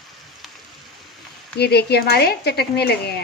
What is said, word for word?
ये देखिए हमारे चटकने लगे हैं।